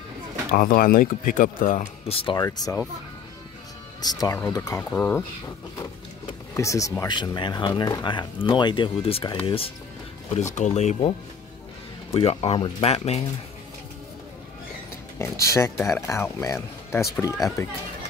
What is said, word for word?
Although I know you could pick up the, the star itself. Starro the Conqueror. This is Martian Manhunter. I have no idea who this guy is. With his gold label. We got Armored Batman. And check that out, man. That's pretty epic.